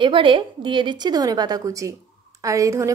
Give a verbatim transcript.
এবারে দিয়ে দিচ্ছি ধনেপাতা কুচি। আর এই ধনে